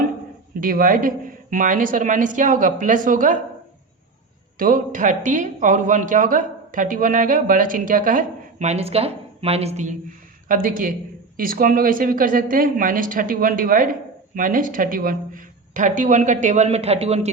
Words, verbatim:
Divide minus और minus क्या होगा प्लस होगा, तो थर्टी और वन क्या होगा थर्टी वन आएगा, बड़ा चिन्ह क्या का है माइनस का है, माइनस दिए। अब देखिए इसको हम लोग ऐसे भी कर सकते हैं minus thirty one divide minus thirty one, thirty one का टेबल में थर्टी वन